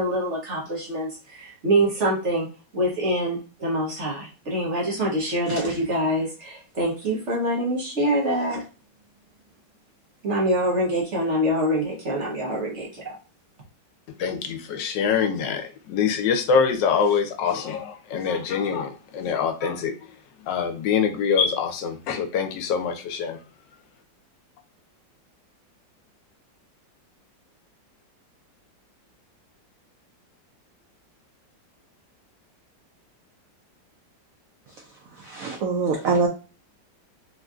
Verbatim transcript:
little accomplishments mean something within the Most High. But anyway, I just wanted to share that with you guys. Thank you for letting me share that. Nam Myoho Renge Kyo, Nam Myoho Renge Kyo, Nam Myoho Renge Kyo. Thank you for sharing that. Lisa, your stories are always awesome, and they're genuine, and they're authentic. Uh, being a griot is awesome, so thank you so much for sharing. Mm, I love